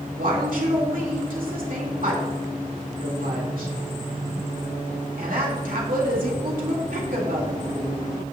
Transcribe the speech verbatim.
Why don't you believe to sustain life? The pledge. And that tablet is equal to a peck of a